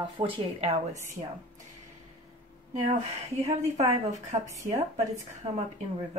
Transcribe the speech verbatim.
forty-eight hours here. Now, you have the Five of Cups here, but it's come up in reverse.